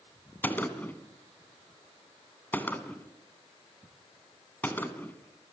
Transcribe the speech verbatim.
(no speech)